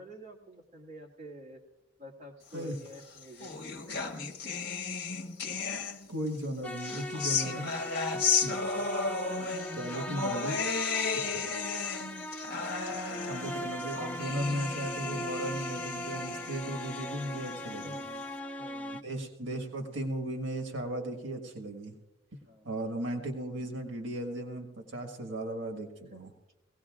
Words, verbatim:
Oh, you got me thinking. See my life slowing, no more waiting time for me. देश देशभक्ति movie में ये छावा देखी, अच्छी लगी। और रोमांटिक मूवीज में डीडीएलजे में पचास से ज्यादा बार देख चुका हूँ।